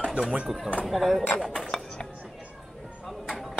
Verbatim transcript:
でももう一個来たの。